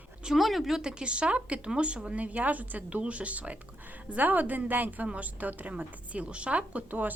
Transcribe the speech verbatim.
Чому люблю такі шапки? Тому що вони в'яжуться дуже швидко. За один день ви можете отримати цілу шапку, тож